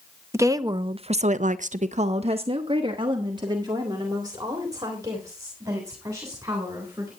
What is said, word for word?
The gay world, for so it likes to be called, has no greater element of enjoyment amongst all its high gifts than its precious power of forgetting.